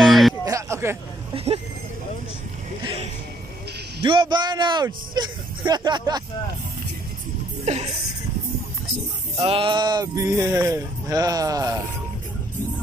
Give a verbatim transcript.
Ja, oké. Okay. Doe een burn-out! Ah, bien. Ja.